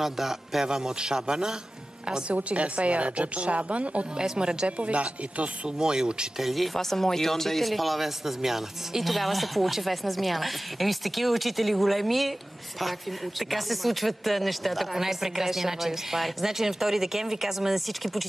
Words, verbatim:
Da pevam od Šabana. Аз се учих да пея от Шабан, от Есма Реджепович. Да, и то са мои учители. Това са моите учители. И онда изпала Весна Змянац. И тогава се получи Весна Змянац. Еми с такива учители големи, така се случват нещата по най-прекрасния начин. Значи на втори декември казваме на всички почитатели